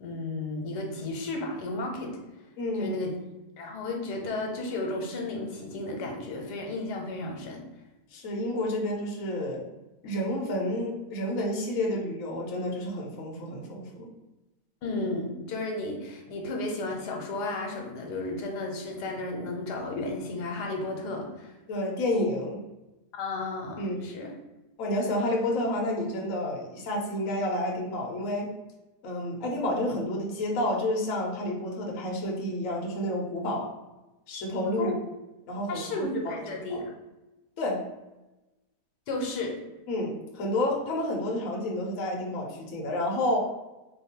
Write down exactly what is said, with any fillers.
嗯，一个集市吧，一个 market，就是那个，嗯，然后我就觉得就是有种身临其境的感觉，非常印象非常深。是英国这边就是人文人文系列的旅游，真的就是很丰富，很丰富。嗯，就是你你特别喜欢小说啊什么的，就是真的是在那儿能找到原型啊，《哈利波特》对，电影，啊，嗯。是，哇，你要喜欢哈利波特的话，那你真的下次应该要来爱丁堡，因为，嗯，爱丁堡就是很多的街道，就是像哈利波特的拍摄地一样，就是那种古堡石头路，哦，然后它很是不是拍多古堡的街道。摄地啊？对，就是，嗯，很多他们很多的场景都是在爱丁堡取景的。然后